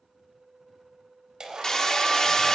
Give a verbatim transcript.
(no speech)